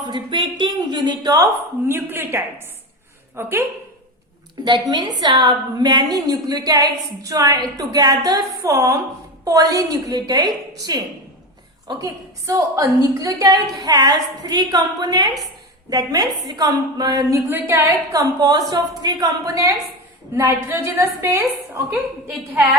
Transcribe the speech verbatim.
repeating unit of nucleotides. Okay, that means uh, many nucleotides join together form polynucleotide chain. Okay, so a nucleotide has three components. That means com uh, nucleotide composed of three components. Nitrogenous base. Okay, it has